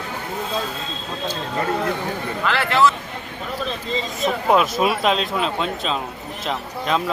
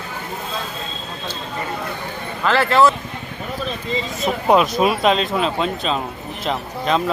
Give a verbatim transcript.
super સુડતાલીસો ને પંચાણું ઊંચામાં જામનગર